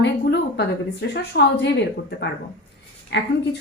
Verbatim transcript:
অনেকগুলো উৎপাদক বিশ্লেষণ সহজেই বের করতে পারবো। এখন কিছু